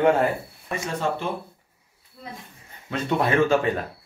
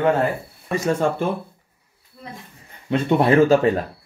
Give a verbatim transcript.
आहे दिसला साप तो म्हणजे तो बाहेर होता पहिला